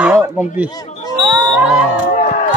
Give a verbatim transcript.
Đó, công ty.